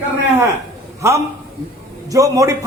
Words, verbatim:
कर रहे हैं हम जो मॉडिफाई